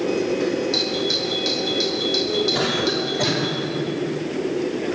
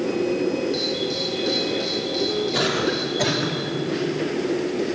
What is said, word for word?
(no speech)